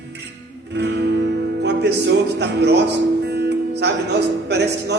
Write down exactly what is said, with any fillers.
com a pessoa que está próxima, sabe? Nós, parece que nós